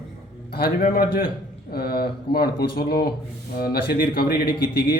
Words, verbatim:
ਹਾਂਜੀ ਮੈਮ ਅੱਜ command police ਵੱਲੋਂ ਨਸ਼ੇ ਦੀ ਰਿਕਵਰੀ ਜਿਹੜੀ ਕੀਤੀ ਗਈ